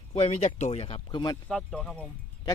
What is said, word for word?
กล้วยมีจักตัวอย่าครับคือมันซัดตัวครับผม